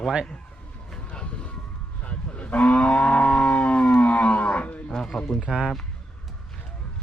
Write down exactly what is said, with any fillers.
ไว้ขอบคุณครับ